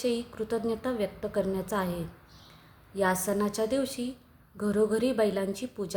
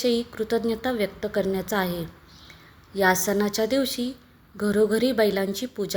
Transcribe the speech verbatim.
विषयी कृतज्ञता व्यक्त करण्याचा आहे. या सणाच्या दिवशी घरोघरी बैलांची पूजा